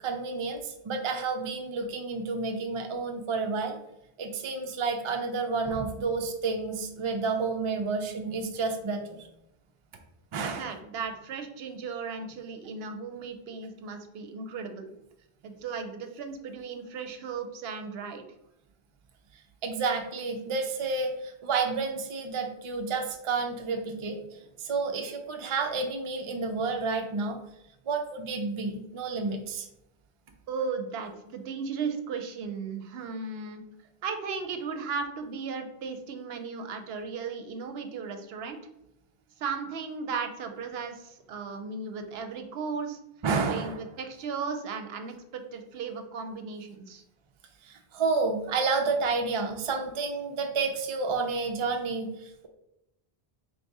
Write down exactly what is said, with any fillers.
convenience, but I have been looking into making my own for a while. It seems like another one of those things where the homemade version is just better. And that fresh ginger and chili in a homemade paste must be incredible. It's like the difference between fresh herbs and dried. Exactly. There's a vibrancy that you just can't replicate. So, if you could have any meal in the world right now, what would it be? No limits. Oh, that's the dangerous question. Hmm. I think it would have to be a tasting menu at a really innovative restaurant. Something that surprises uh, me with every course, playing with textures and unexpected flavor combinations. Oh, I love that idea. Something that takes you on a journey.